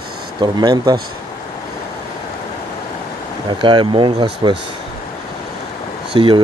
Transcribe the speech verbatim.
tormentas. Acá en Monjas pues sí llovió